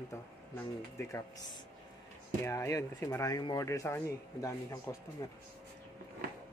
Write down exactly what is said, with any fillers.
ito ng decaps. Kaya ayun, kasi maraming order sa kanya eh. Madami siyang customer.